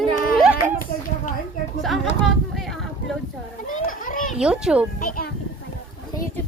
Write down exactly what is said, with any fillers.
Saan account mo i-upload, Sarah? YouTube. Ay, akin pala. Sa YouTube